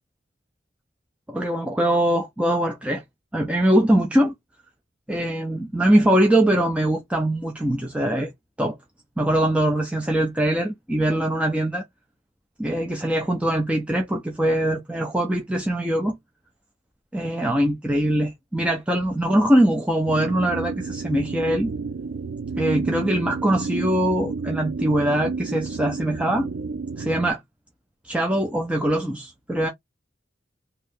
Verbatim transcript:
O qué buen juego God of War tres. A mí, a mí me gusta mucho. Eh, no es mi favorito, pero me gusta mucho, mucho. O sea, es top. Me acuerdo cuando recién salió el tráiler y verlo en una tienda eh, que salía junto con el Play tres, porque fue el primer juego de Play tres, si no me equivoco. Eh, oh, increíble. Mira, actual, no conozco ningún juego moderno, la verdad, que se asemeje a él. Eh, creo que el más conocido en la antigüedad que se, se asemejaba se llama Shadow of the Colossus, pero